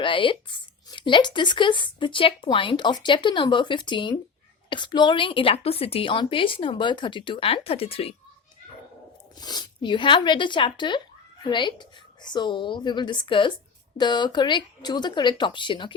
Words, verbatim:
Right? Let's discuss the checkpoint of chapter number fifteen, Exploring Electricity, on page number thirty-two and thirty-three. You have read the chapter, right? So we will discuss the correct, choose the correct option, okay?